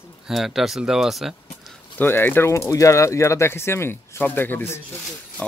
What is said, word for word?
হ্যাঁ টার্সেল দেওয়া আছে। তো এটার ইয়ারা ইয়ারা দেখেছি আমি সব দেখে দিচ্ছি।